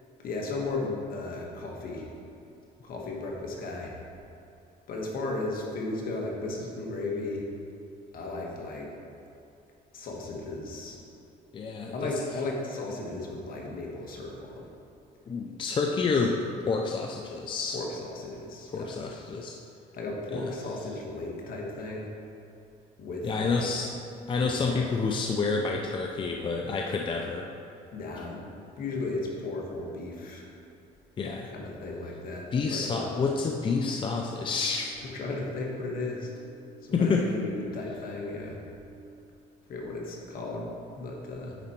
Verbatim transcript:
Yeah, so I'm more of a uh, coffee, coffee breakfast guy. But as far as foods go, like biscuits and gravy, I like like sausages. Yeah. I like I like sausages with like maple syrup on. Turkey or pork sausages? Pork sausages. Pork yeah. sausages. Like a pork yeah. sausage link type thing. With yeah, I know. I know some people who swear by turkey, but I could never. Nah. Usually it's pork or beef. Yeah. Kind of thing like that. Beef sauce. What's a beef sausage? I'm trying to think what it is. Some kind of type thing. Yeah. I forget what it's called, but. Uh,